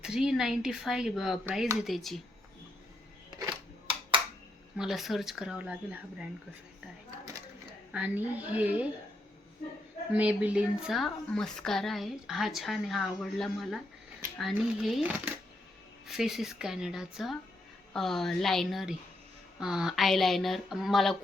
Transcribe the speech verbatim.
Three ninety five price आहे त्याची. मला सर्च करावं लागेल हा ब्रँड कसा आहे काय. आणि हे मेबिलिनचा मस्कारा आहे, हा छान आहे, हा आवडला मला. आणि हे फेसेस कॅनडाचा लायनर आहे, आय लायनर मला